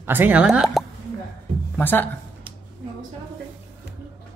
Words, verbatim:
A C nyala nggak? Enggak. Masa? Nggak usah, aku